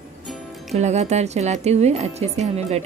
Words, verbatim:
तो लगातार चलाते हुए अच्छे से हमें बैटर